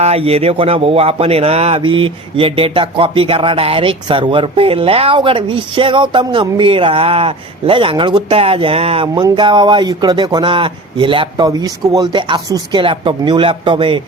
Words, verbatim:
ये देखो ना भाऊ, आपण आहे ना अभी ये डेटा कॉपी कर रहा डायरेक्ट सर्वर पे. लय अवघड विषय गौतम गंभीर. हा लय झांगड गुत्ता आज. हा मंगा बाबा इकडं देखो ना, ये लॅपटॉप इसको बोलते आसूस के लॅपटॉप, न्यू लॅपटॉप है.